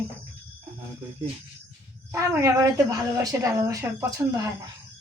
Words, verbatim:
আমার আবার তো ভালোবাসা টালোবাসার পছন্দ হয় না।